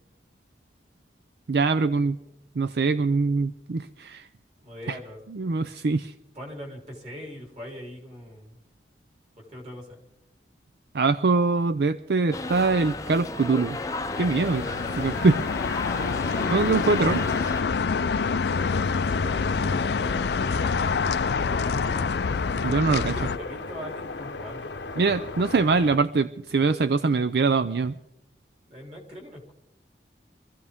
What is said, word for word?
Ya, pero con, no sé, con... Modéralo. no, sí. Ponelo en el P C y jugáis ahí como cualquier otra cosa. Abajo de este está el Call of Cthulhu. Qué miedo. Vamos a hacer un juego de terror. Yo no lo cacho. He visto a alguien como jugando. Mira, no se ve mal, aparte, si veo esa cosa me hubiera dado miedo. Eh, no, creo que no es